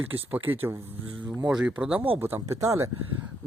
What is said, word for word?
Кількість пакетів може і продамо, бо там питали.